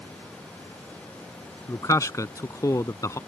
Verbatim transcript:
Lukashka took hold of the